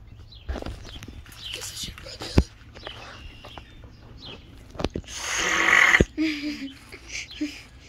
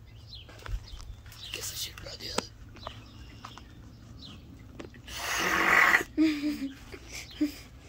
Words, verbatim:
Qu'est-ce que c'est quoi